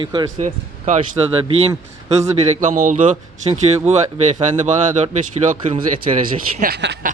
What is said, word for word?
Yukarısı, karşıda da BİM. Hızlı bir reklam oldu. Çünkü bu beyefendi bana dört beş kilo kırmızı et verecek.